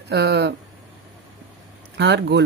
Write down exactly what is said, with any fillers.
uh, our goal.